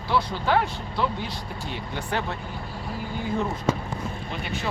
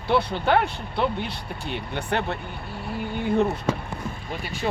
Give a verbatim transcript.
То, що далі, то більше такі, як для себе і, і, і ігрушка. От якщо